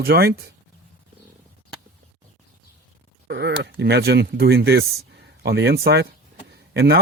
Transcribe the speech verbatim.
joint. Uh, imagine doing this on the inside. And now